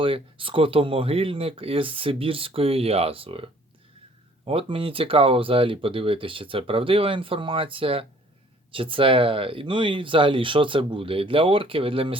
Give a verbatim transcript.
скотомогильник із сибірською язвою. От мені цікаво взагалі подивитися, чи це правдива інформація, чи це, ну і взагалі, що це буде і для орків, і для місцевих.